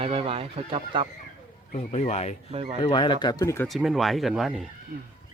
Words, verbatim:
บายบายเขาจับจับเออใบไหวใบไหวใบไหวแล้วก็ตัวนี้ก็จิเมนไหวกันวะนี่